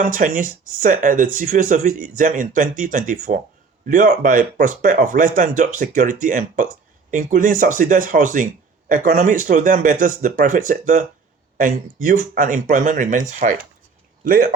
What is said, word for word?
Chinese sat at the civil service exam in twenty twenty-four, lured by prospect of lifetime job security and perks, including subsidized housing. Economic slowdown batters the private sector and youth unemployment remains high. Layoff